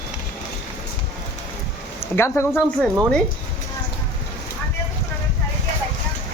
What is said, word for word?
গামছা কোন সামছেন মনি